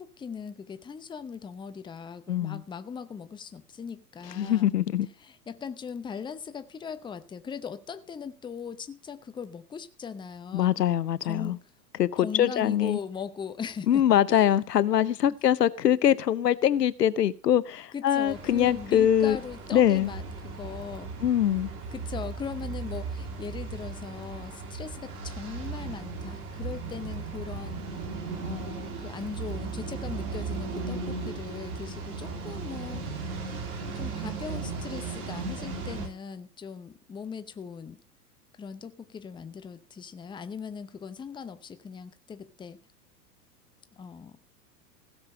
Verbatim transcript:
떡볶이는 그게 탄수화물 덩어리라 그걸 음. 막 마구마구 먹을 순 없으니까 약간 좀 밸런스가 필요할 것 같아요. 그래도 어떤 때는 또 진짜 그걸 먹고 싶잖아요. 맞아요, 건 맞아요. 그 고추장에 건강이고 뭐고. 음 맞아요. 단맛이 섞여서 그게 정말 땡길 때도 있고 아 그쵸. 그 그냥 그 밀가루 떡의 네. 맛 그거 음. 그쵸. 그러면은 뭐 예를 들어서 스트레스가 정말 많다. 그럴 때는 그런 어 그 안 좋은 죄책감 느껴지는 그 떡볶이를 드시고 쪼끔은 좀 가벼운 스트레스다 하실 때는 좀 몸에 좋은 그런 떡볶이를 만들어 드시나요? 아니면은 그건 상관없이 그냥 그때그때 어